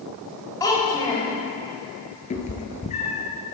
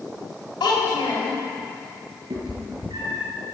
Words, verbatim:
Enter.